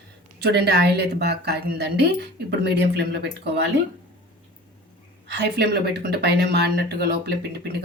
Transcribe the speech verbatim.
చూడండి ఆయిల్ అయితే బాగా కాగిందండి. ఇప్పుడు మీడియం ఫ్లేమ్లో పెట్టుకోవాలి. హై ఫ్లేమ్లో పెట్టుకుంటే పైన మాడినట్టుగా లోపలే పిండి పిండిగా